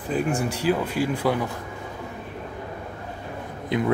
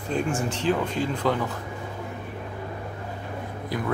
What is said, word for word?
Felgen sind hier auf jeden Fall noch im